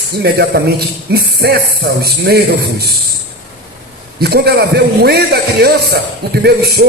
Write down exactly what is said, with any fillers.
imediatamente incessa os nervos. E quando ela vê o moer da criança, o primeiro choro